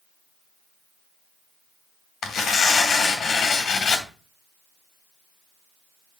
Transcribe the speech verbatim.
(no speech)